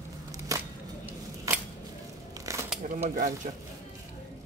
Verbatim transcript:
Pero magaan siya.